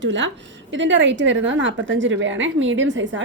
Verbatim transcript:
പറ്റില്ല. ഇതിൻ്റെ റേറ്റ് വരുന്നത് നാൽപ്പത്തഞ്ച് രൂപയാണ്. മീഡിയം സൈസാണ്.